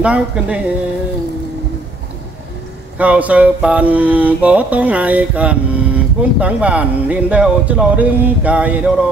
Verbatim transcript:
đau cơn đê khảo sơ bàn bó to ngày cằn cuốn táng bản nhìn đeo chứ lo đêm cài đeo đó